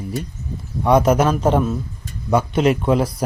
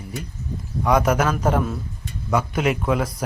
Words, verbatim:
ఆ తదనంతరం భక్తులు ఎక్కువ